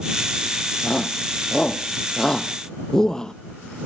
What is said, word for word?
Ah, oh, ah, hua.